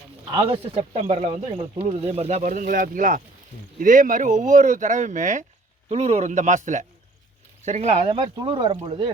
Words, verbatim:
August செப்டம்பரில் வந்து எங்களுக்கு துளிர் இதே மாதிரி தான் வருதுங்களா பார்த்தீங்களா. இதே மாதிரி ஒவ்வொரு தடவையுமே துளிர் வரும் இந்த மாதத்தில் சரிங்களா. அதே மாதிரி துளிர் வரும்பொழுது